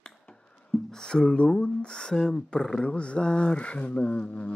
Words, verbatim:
Slunce prozářené.